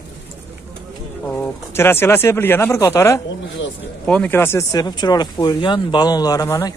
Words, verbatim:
Hop, kraskalar sepilgan bir qatori. Polni kraska. Polni kraska sepib chiroyli qilib qo'yilgan, ballonlari mana